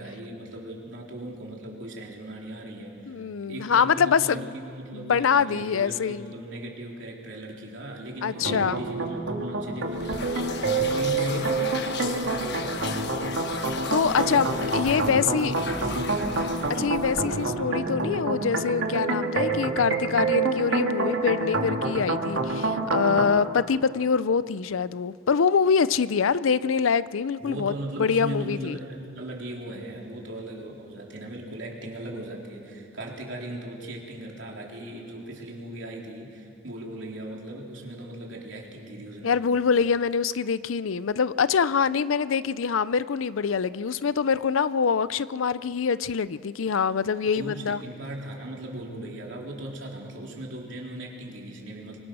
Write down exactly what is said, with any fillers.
ही मतलब ना तो उनको मतलब कोई सेंस बनानी आ रही है। हुँ, एक तो हाँ, मतलब उन्होंने बस मान लो कि मतलब बना दी है ऐसे एक ही। मतलब नेगेटिव कैरेक्टर है लड़की का, लेकिन इतनी अच्छा। कॉमेडी फ़िल्म आपको ध्यान से देखो तो उसमें भी नेगेटिव कैरेक्टर है। तो अच्छा ये वैसी अच्छा ये वैसी सी स्टोरी तो नहीं है वो जैसे क्या नाम था कि कार्तिक आर्यन की और ये भूमि पेडनेकर की आई थी पति पत्नी और वो थी शायद वो पर वो मूवी अच्छी थी यार देखने लायक थी बिल्कुल वो तो बहुत मतलब बढ़िया उसमें तो मूवी थी। मतलब अलग ही वो है, वो तो अलग हो हो जाती है ना, बिल्कुल एक्टिंग अलग हो जाती है। कार्तिक आर्यन तो अच्छी एक्टिंग करता है, हालांकि जो पिछली मूवी आई थी भूल भुलैया, मतलब उसमें तो मतलब घटिया एक्टिंग की थी उसने। यार भूल भुलैया मैंने उसकी देखी नहीं मतलब अच्छा हाँ नहीं मैंने देखी थी हाँ मेरे को नहीं बढ़िया लगी उसमें तो मेरे को ना वो अक्षय कुमार की ही अच्छी लगी थी कि हाँ मतलब यही जो बंदा। सेकंड पार्ट था ना मतलब भूल भुलैया का, वो तो अच्छा था, मतलब उसमें तो जेन्युइन एक्टिंग की थी इसने भी, मतलब